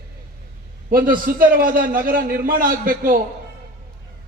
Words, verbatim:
ಒಂದು ಸುಂದರವಾದ ನಗರ ನಿರ್ಮಾಣ ಆಗಬೇಕು.